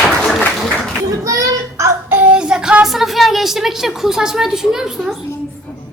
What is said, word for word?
Çocukların e, zekasını falan geliştirmek için kurs açmayı düşünüyor musunuz?